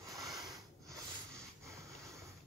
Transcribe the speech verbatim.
(no speech)